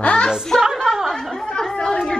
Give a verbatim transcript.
Stop! Stop selling your